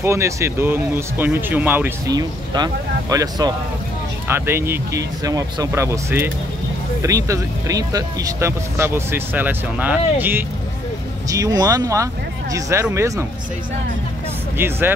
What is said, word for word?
Fornecedor nos conjuntinho Mauricinho, tá? Olha só, a D N I Kids é uma opção para você. trinta, trinta estampas para você selecionar de, de um ano a de zero mês não? De zero